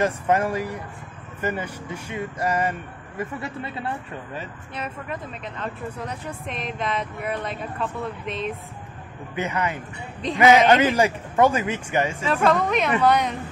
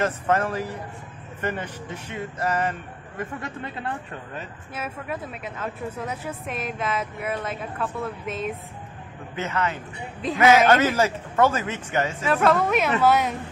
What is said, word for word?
Just finally finished the shoot and we forgot to make an outro, right? Yeah, we forgot to make an outro, so let's just say that we're like a couple of days behind. Behind. Man, I mean like probably weeks, guys. No, probably a month.